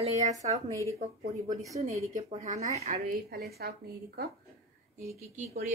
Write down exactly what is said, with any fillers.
এয়া চাওক নেৰিকক পঢ়িব দিছো নেৰিকে পঢ়া নাই আৰু এইফালে চাওক নেৰিকক নেৰিকে কি কৰি